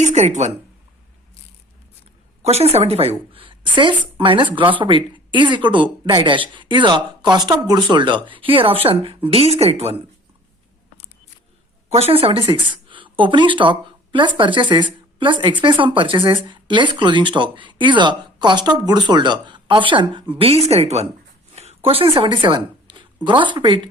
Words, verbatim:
Please correct one. Question seventy-five. Sales minus gross profit is equal to dash dash is a cost of goods sold. Here option D is correct one. Question seventy-six. Opening stock plus purchases plus expense on purchases less closing stock is a cost of goods sold. Option B is correct one. Question seventy-seven. Gross profit